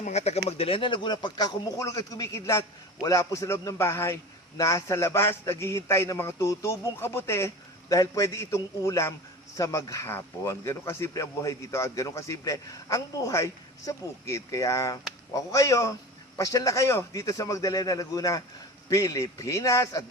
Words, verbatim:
Mga taga Magdalena, Laguna, pagka kumukulog at kumikidlat, wala po sa loob ng bahay. Nasa labas, naghihintay ng mga tutubong kabute dahil pwede itong ulam sa maghapon. Ganun kasimple ang buhay dito at ganun kasimple ang buhay sa bukid. Kaya ako kayo, pasyal na kayo dito sa Magdalena, Laguna, Pilipinas at